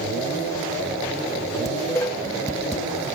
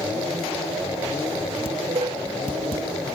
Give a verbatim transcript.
(no speech)